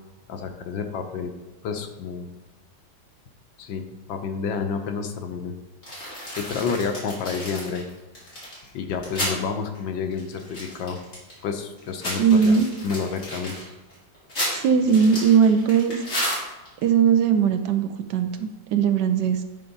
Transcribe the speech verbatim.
a sacar ese papel, pues como, sí, a fin de año apenas termine. Literal lo haría como para diciembre y ya pues nos vamos que me llegue el certificado, pues ya estamos allá, mm. me lo reclamen. Sí, sí, igual pues eso no se demora tampoco tanto, el de francés.